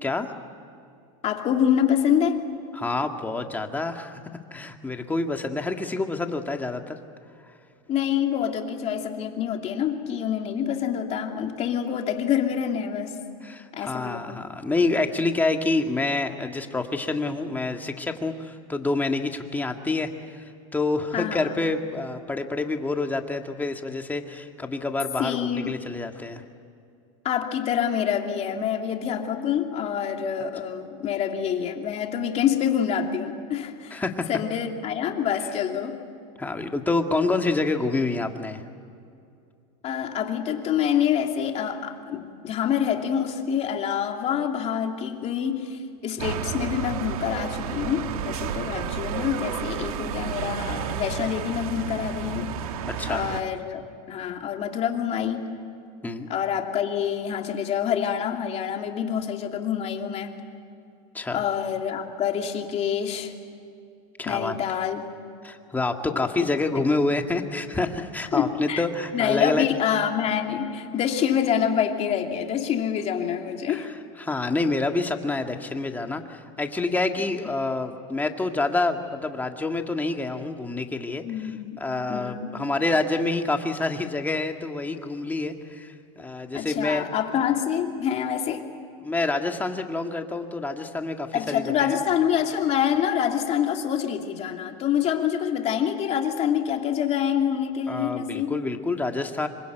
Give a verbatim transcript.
क्या? आपको घूमना पसंद है? हाँ, बहुत ज़्यादा। मेरे को भी पसंद है, हर किसी को पसंद होता है ज़्यादातर। नहीं, बहुतों की चॉइस अपनी अपनी होती है ना, कि उन्हें नहीं भी पसंद होता। उन- कईयों को होता है कि घर में रहना है बस। ऐसा भी हाँ होता है। हाँ, नहीं एक्चुअली क्या है कि मैं जिस प्रोफेशन में हूँ, मैं शिक्षक हूँ, तो दो महीने की छुट्टियाँ आती हैं। तो हाँ घर हाँ। पे आ, पड़े पड़े भी बोर हो जाते हैं, तो फिर इस वजह से कभी कभार बाहर घूमने सेम। के लिए चले जाते हैं। आपकी तरह मेरा भी है, मैं भी अध्यापक हूँ और अ, मेरा भी यही है, मैं तो वीकेंड्स पे घूमने आती हूँ। संडे आया बस चल दो। हाँ बिल्कुल, तो कौन कौन सी जगह घूमी हुई है आपने? अ, अभी तक तो मैंने वैसे अ, अ, जहाँ मैं रहती हूँ उसके अलावा बाहर की कोई स्टेट्स में भी मैं घूम कर आ चुकी हूँ। वैसे तो राज्यों में, जैसे एक हो गया मेरा वैष्णो देवी में घूम कर आ गई हूँ। अच्छा। और हाँ, और मथुरा घुम आई। हम्म। और आपका ये यहाँ चले जाओ हरियाणा, हरियाणा में भी बहुत सारी जगह घुम आई हूँ मैं। अच्छा। और आपका ऋषिकेश, क्या बात है, नैनीताल। तो आप तो काफी जगह घूमे हुए हैं। आपने तो नहीं, अलग अभी अलग। आ, मैंने दक्षिण में जाना बाकी रह गया है, दक्षिण में भी जाना है मुझे। हाँ नहीं, मेरा भी सपना है दक्षिण में जाना। एक्चुअली क्या है कि अ, मैं तो ज़्यादा मतलब राज्यों में तो नहीं गया हूँ घूमने के लिए। हम्म। अ, हम्म। हमारे राज्य में ही काफ़ी सारी जगह है, तो वही घूम ली है। अ, जैसे अच्छा, मैं आप कहाँ से हैं वैसे? मैं राजस्थान से बिलोंग करता हूँ, तो राजस्थान में काफ़ी अच्छा, सारी तो जगह है। राजस्थान में, अच्छा मैं ना राजस्थान का सोच रही थी जाना, तो मुझे आप मुझे कुछ बताएंगे कि राजस्थान में क्या क्या जगह है घूमने के लिए अ, वैसे? बिल्कुल बिल्कुल, राजस्थान